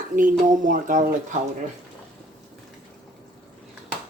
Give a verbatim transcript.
need no more garlic powder.